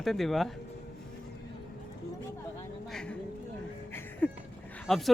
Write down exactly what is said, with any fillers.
Di ba? Tubig, baka naman. Absolute.